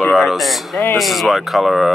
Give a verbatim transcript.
Colorado's. Right, this is why Colorado